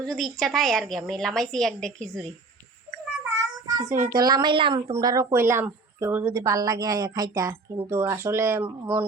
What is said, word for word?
যদি ইচ্ছা থাকে আর কি আমি লামাইছি এক ডেক খিচুড়ি খিচুড়ি তো লামাইলাম তোমরাও কইলাম কেউ যদি ভাল লাগে খাইতা কিন্তু আসলে মন